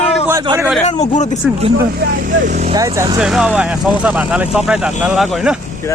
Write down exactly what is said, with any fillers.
म गुरु दिन्छु नि किन त गाई जान्छ होइन अब यहाँ संसार भान्दालाई चप्राइ धान्न लाग्यो होइन